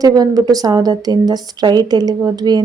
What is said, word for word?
ಬಂದ್ಬಿಟ್ಟು ಸೌದತ್ತಿಯಿಂದ ಸ್ಟ್ರೈಟ್ ಎಲ್ಲಿಗೆ ಹೋದ್ವಿ